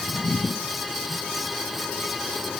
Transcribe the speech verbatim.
(no speech)